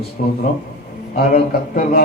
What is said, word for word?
ஸ்தோத்திரம். ஆனால் கர்த்தர்